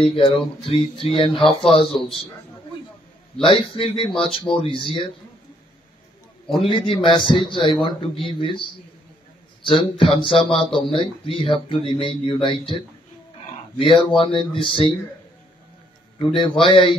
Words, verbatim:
take around three, three and a half hours also. Life will be much more easier. Only the message I want to give is, we have to remain united. We are one and the same. Today, why I